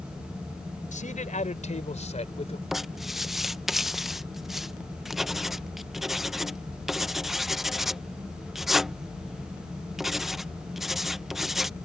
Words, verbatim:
Seated at a table set with a...